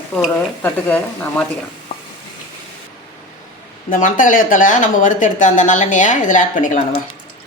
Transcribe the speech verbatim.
ஒரு தட்டுக்கு நான் மாற்றிக்கிறேன். இந்த மணத்தக்காளி வத்தலை நம்ம வறுத்து எடுத்த அந்த நல்லெண்ணெயை இதில் ஆட் பண்ணிக்கலாம். நம்ம